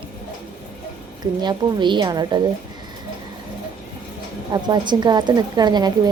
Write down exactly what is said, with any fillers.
കുഞ്ഞാപ്പും വെയ്യാണ് കേട്ടോ അത്. അപ്പോൾ അച്ഛൻ കാത്ത് നിൽക്കുകയാണ് ഞങ്ങൾക്ക്